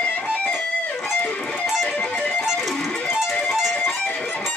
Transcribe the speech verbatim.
(no speech)